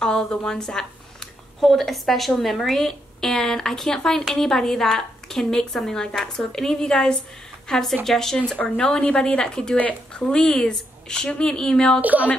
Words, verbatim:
all the ones that hold a special memory, and I can't find anybody that can make something like that. So if any of you guys have suggestions or know anybody that could do it, please shoot me an email, comment